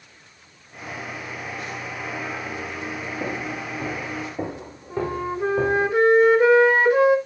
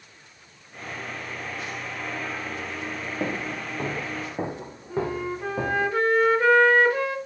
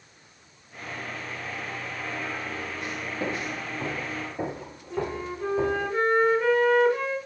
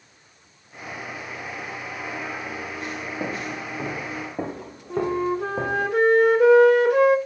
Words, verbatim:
(no speech)